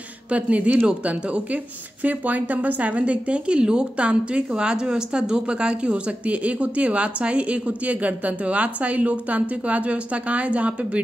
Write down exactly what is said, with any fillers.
प्रतिनिधि लोकतंत्र। ओके, फिर पॉइंट नंबर सेवन देखते हैं कि लोकतांत्रिक राज्य व्यवस्था दो प्रकार की हो सकती है, एक होती है राजशाही, एक होती है गणतंत्र। राजशाही लोकतांत्रिक राज्य व्यवस्था कहाँ है, जहाँ पे